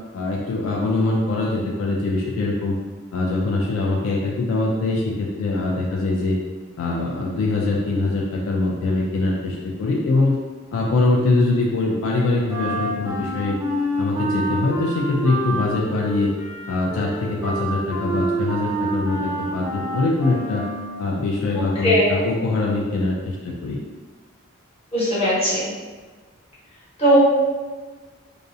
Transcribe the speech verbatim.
আ একটু আ অনুমান করা যেতে পারে যে বিষয়টা এরকম আ যখন আসলে আমাকে একাকী দাওয়াত দেয় সেক্ষেত্রে আ দেখা যায় যে আ দুই হাজার তিন হাজার টাকার মধ্যে আমি কেনার চেষ্টা করি এবং আ পরবর্তীতে যদি পরি পারিবারিকভাবে আসলে কোন বিষয়ে আমাকে যেতে হয় তো সেক্ষেত্রে একটু বাজেট বাড়িয়ে আ চার থেকে পাঁচ হাজার টাকা বা ছয় হাজার টাকার মধ্যে একটা বাজেট করে কোন একটা আ বিষয় বা কোন ওকে, একটা উপহার আমি কেনার চেষ্টা করি। বুঝতে পেরেছি। তো